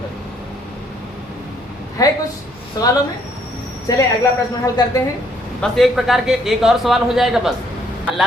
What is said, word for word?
है कुछ सवालों में? चले अगला प्रश्न हल करते हैं। बस एक प्रकार के एक और सवाल हो जाएगा बस।